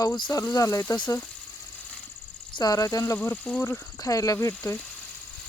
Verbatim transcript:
पाऊस चालू झालाय तसं चारा त्यांना भरपूर खायला भेटतोय.